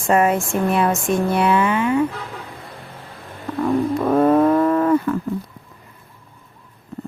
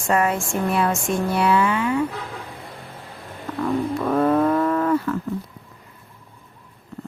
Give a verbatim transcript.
Selesai sinyal-sinya. Ampun.